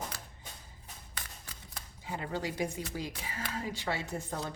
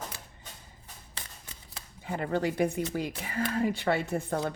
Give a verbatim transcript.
Had a really busy week. I tried to celebrate